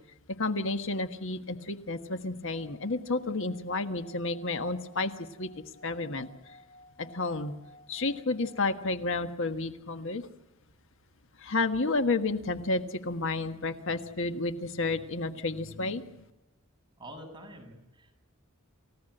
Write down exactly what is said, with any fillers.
The combination of heat and sweetness was insane, and it totally inspired me to make my own spicy sweet experiment at home. Street food is like playground for weird combos. Have you ever been tempted to combine breakfast food with dessert in outrageous way? All the time.